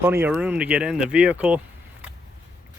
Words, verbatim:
Plenty of room to get in the vehicle.